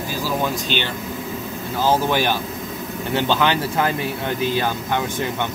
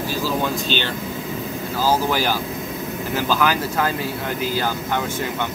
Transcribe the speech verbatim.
these little ones here, and all the way up. And then behind the timing, or the um, power steering pump,